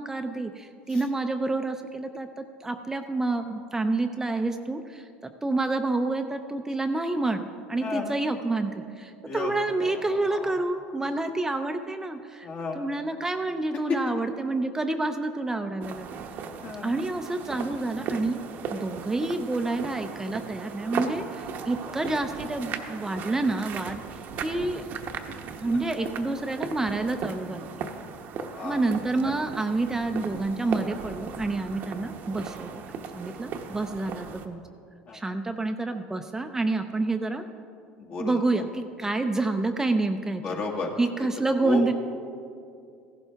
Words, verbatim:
नकार दे. तिनं माझ्याबरोबर असं केलं तर आता आपल्या म फॅमिलीतला आहेस तू, तर तू माझा भाऊ आहे, तर तू तिला नाही म्हण आणि हां, हां. तिचाही अपमान कर. तर तो म्हणाला, "मी योगायोग. कशाला करू? मला ती आवडते ना." तो हां. म्हणाला, "काय म्हणजे तुला आवडते म्हणजे कधीपासनं तुला आवडायला लागली?" आणि हां. असं चालू झालं आणि दोघंही बोलायला, ऐकायला तयार नाही. म्हणजे इतकं जास्ती ते वाढलं ना वाद, की म्हणजे एक दुसऱ्याला मारायला चालू झालं. मग नंतर बापरे! मग आम्ही त्या दोघांच्या मध्ये पडलो आणि आम्ही त्यांना बसवलं. सांगितलं, "बस झालं आता तुमचं. हां. शांतपणे जरा बसा आणि आपण हे जरा बोलून बघूया, घेऊ. की काय झालं काय नेमकं ह्याच्यात? बरोबर. ही हे तर कसलं खूप गोंधळ."